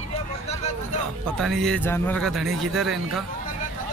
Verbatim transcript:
पता नहीं ये जानवर का धनी किधर है इनका।